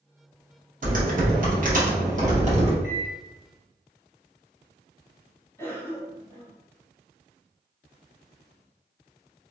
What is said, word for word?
(no speech)